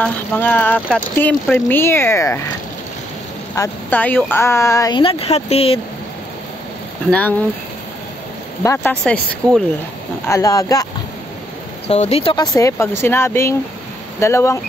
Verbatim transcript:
Mga ka-team Premier, at tayo ay naghatid ng bata sa school, ng alaga. So dito kasi pag sinabing dalawang